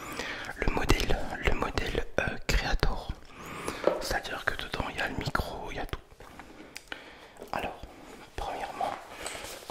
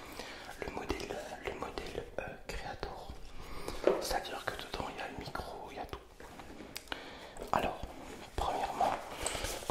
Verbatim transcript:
le modèle, le modèle euh, Creator. C'est-à-dire que dedans il y a le micro, il y a tout. Alors, premièrement,